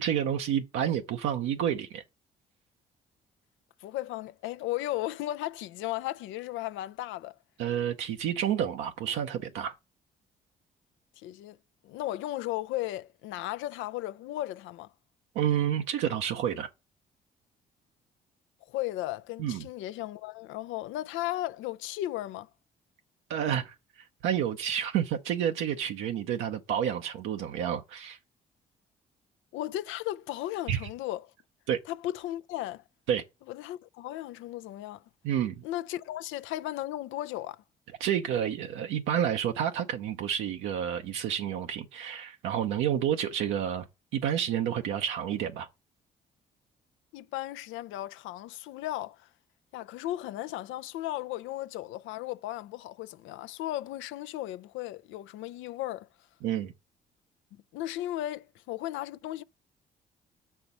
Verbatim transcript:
这个东西搬也不放衣柜里面。不会放。哎，我有问过它体积吗？它体积是不是还蛮大的？呃，体积中等吧，不算特别大。体积，那我用的时候会拿着它或者握着它吗？嗯，这个倒是会的。会的，跟嗯，清洁相关。然后，那它有气味儿吗？呃，它有这个这个取决于你对它的保养程度怎么样。我对它的保养程度，对它不通电。对，我对它的保养程度怎么样？嗯。那这个东西它一般能用多久啊？这个也一般来说，它它肯定不是一个一次性用品，然后能用多久，这个一般时间都会比较长一点吧。一般时间比较长，塑料呀，可是我很难想象塑料如果用的久的话，如果保养不好会怎么样啊？塑料不会生锈，也不会有什么异味儿。嗯，那是因为我会拿这个东西